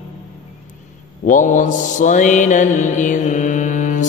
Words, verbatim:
ووصينا الإنسان